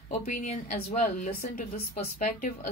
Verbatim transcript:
opinion as well. Listen to this perspective